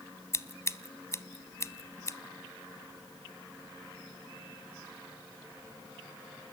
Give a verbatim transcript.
(no speech)